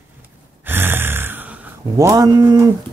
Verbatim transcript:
One